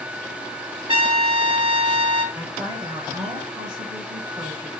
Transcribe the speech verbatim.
Vai, vai, vai, vai,